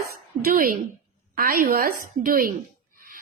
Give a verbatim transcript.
doing. I was doing.